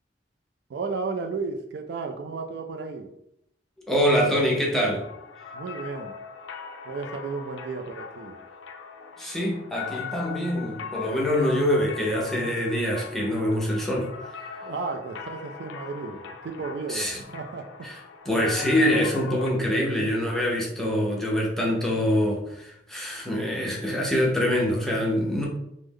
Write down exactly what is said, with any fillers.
Hola, hola Luis, ¿qué tal? ¿Cómo va todo por ahí? Hola Tony, ¿qué tal? Muy bien, hoy ha salido un buen día por aquí. Sí, aquí también, por lo menos no llueve, que hace días que no vemos el sol. Ah, que estáis así en Madrid, tipo Oviedo. Sí, pues sí, es un poco increíble, yo no había visto llover tanto, es- ha sido tremendo, o sea, no-